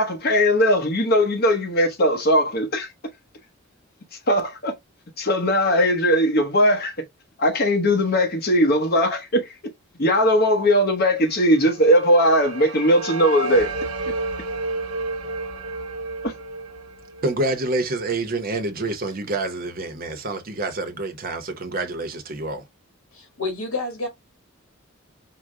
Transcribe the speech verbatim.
for pain level. You know, you know, you messed up something. so, so now, Adrian, your boy, I can't do the mac and cheese. I'm sorry. Y'all don't want me on the mac and cheese. Just the F Y I, make a mental note of that. Congratulations, Adrian and Idris, on you guys' event, man. Sounds like you guys had a great time. So congratulations to you all. Well, you guys got.